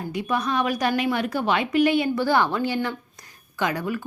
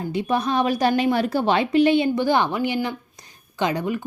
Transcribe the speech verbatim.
கண்டிப்பாக அவள் தன்னை மறுக்க வாய்ப்பில்லை என்பது அவன் எண்ணம். கடவுள்